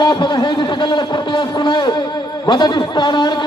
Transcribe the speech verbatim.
పదహైదు సెకండ్ల పూర్తి చేసుకున్నాయి. మొదటి స్థానానికి